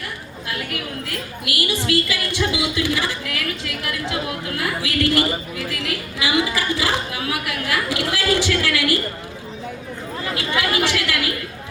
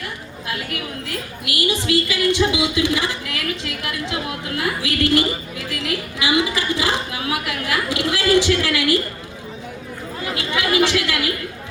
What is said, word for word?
కలిగి ఉంది. నేను స్వీకరించబోతున్నా నేను స్వీకరించబోతున్నా విధిని విధిని నమ్మకంగా నమ్మకంగా నిర్వహించేదనని నిర్వహించేదని